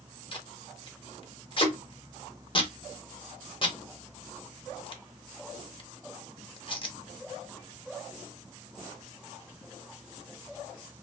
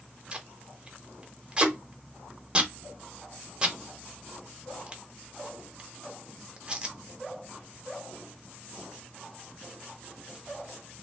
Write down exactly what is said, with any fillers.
(no speech)